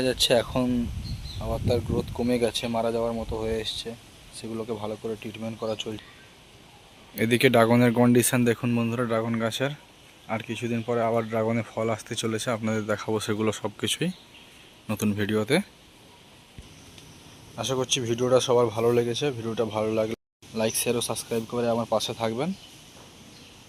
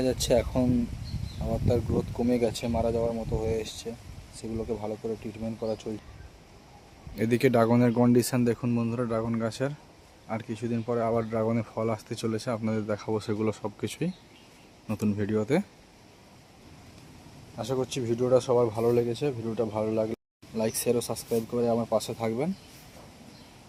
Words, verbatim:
যাচ্ছে এখন আবার তার গ্রোথ কমে গেছে, মারা যাওয়ার মতো হয়ে এসছে, সেগুলোকে ভালো করে ট্রিটমেন্ট করা চলছে। এদিকে ড্রাগনের কন্ডিশন দেখুন বন্ধুরা, ড্রাগন গাছের আর কিছুদিন পরে আবার ড্রাগনে ফল আসতে চলেছে, আপনাদের দেখাবো সেগুলো সব কিছুই নতুন ভিডিওতে। আশা করছি ভিডিওটা সবার ভালো লেগেছে। ভিডিওটা ভালো লাগলে লাইক শেয়ার ও সাবস্ক্রাইব করে আমার পাশে থাকবেন।